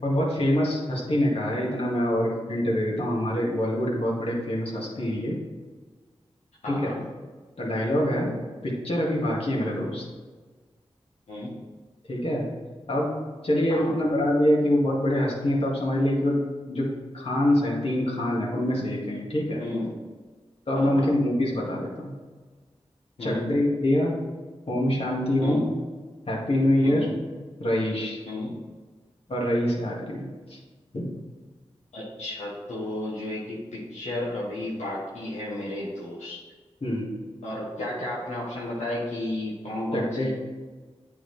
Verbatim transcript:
और बहुत फेमस हस्ती ने कहा है, इतना मैं और हिंट दे देता हूँ, हमारे बॉलीवुड के बहुत बड़े फेमस हस्ती हैं ये। ठीक है, हाँ। तो डायलॉग है, पिक्चर अभी बाकी है मेरे दोस्त। हम्म। ठीक है, अब चलिए इतना बता दिया कि वो बहुत बड़े हस्ती हैं, तो आप समझ लीजिए कि वो जो खान्स हैं, तीन खान है उनमें से एक है। ठीक है, हम्म। तो अब मैं उनकी मूवीज बता देता हूँ। चक दे India, Om Shanti Om, happy new year, rice. और रईस का आखिरी। अच्छा, तो जो है कि पिक्चर अभी बाकी है मेरे दोस्त, हम्म और क्या क्या आपने ऑप्शन बताया कि कौन कौन चक दे से?